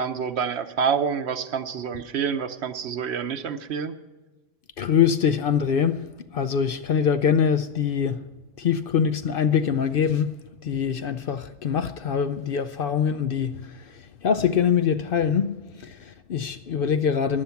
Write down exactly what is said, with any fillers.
dann so deine Erfahrungen, was kannst du so empfehlen, was kannst du so eher nicht empfehlen? Grüß dich, André. Also ich kann dir da gerne die tiefgründigsten Einblicke mal geben, die ich einfach gemacht habe, die Erfahrungen und die ja sehr gerne mit dir teilen. Ich überlege gerade,